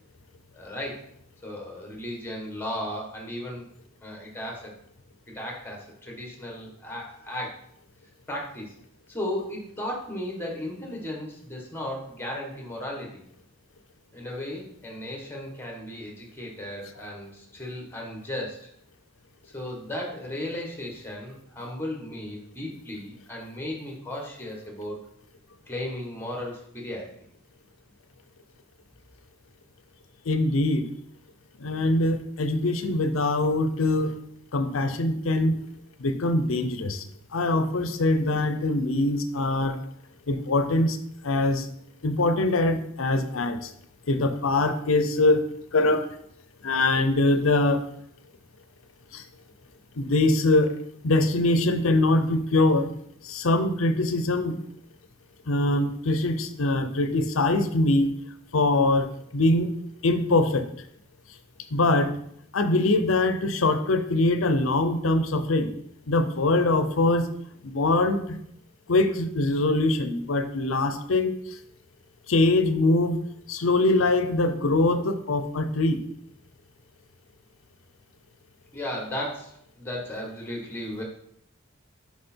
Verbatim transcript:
uh, right? So religion, law, and even uh, it has a it act as a traditional a- act practice. So it taught me that intelligence does not guarantee morality. In a way, a nation can be educated and still unjust. So that realization humbled me deeply and made me cautious about claiming moral superiority. Indeed, and uh, education without uh, compassion can become dangerous. I often said that uh, means are important as important at- as acts. If the path is uh, corrupt and uh, the this uh, destination cannot be pure, some criticism um, critics, uh, criticized me for being imperfect. But I believe that shortcut create a long-term suffering. The world offers want quick resolution, but lasting change move slowly like the growth of a tree. Yeah, that's that's absolutely